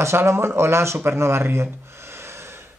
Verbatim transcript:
a Salomon o la Supernova Riot.